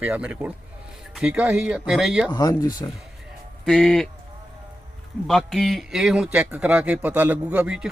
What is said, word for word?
ਪਿਆ ਮੇਰੇ ਕੋਲ ਠੀਕ ਆ ਇਹੀ ਆ ਤੇਰਾ ਹੀ ਆ ਹਾਂਜੀ ਸਰ ਤੇ ਬਾਕੀ ਇਹ ਹੁਣ ਚੈੱਕ ਕਰਾ ਕੇ ਪਤਾ ਲੱਗੂਗਾ ਵੀ